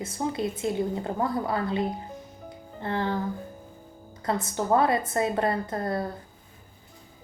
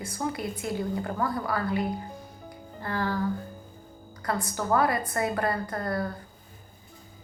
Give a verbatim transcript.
рисунки і цілі універмаги в Англії. Канцтовари, цей бренд